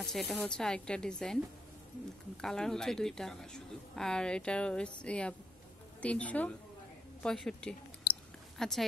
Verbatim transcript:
আচ্ছা, এটা হচ্ছে আরেকটা ডিজাইন, কালার হচ্ছে দুইটা, আর এটা তিনশো পঁয়ষট্টি। আচ্ছা,